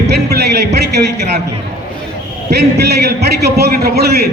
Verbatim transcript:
பெண் பிள்ளைகளை படிக்க வைக்கிறார்கள். பெண் பிள்ளைகள் படிக்க போகின்ற பொழுது